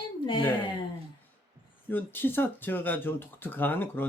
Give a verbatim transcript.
네. 네. 이 티셔츠가 좀 독특한 그런